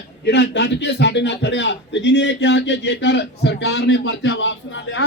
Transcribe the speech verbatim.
ਜਿਹੜਾ ਡਟ ਕੇ ਸਾਡੇ ਨਾਲ ਖੜਿਆ ਤੇ ਜਿਹਨੇ ਇਹ ਕਿਹਾ ਕਿ ਜੇਕਰ ਸਰਕਾਰ ਨੇ ਪਰਚਾ ਵਾਪਸ ਨਾ ਲਿਆ